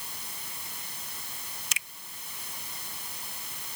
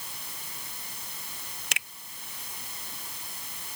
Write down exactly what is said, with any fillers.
(no speech)